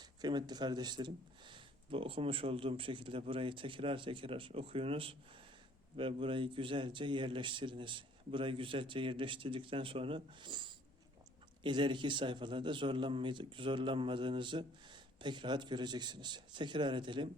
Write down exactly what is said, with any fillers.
Kıymetli kardeşlerim, bu okumuş olduğum şekilde burayı tekrar tekrar okuyunuz ve burayı güzelce yerleştiriniz. Burayı güzelce yerleştirdikten sonra ileriki sayfalarda zorlanmadığınızı pek rahat göreceksiniz. Tekrar edelim.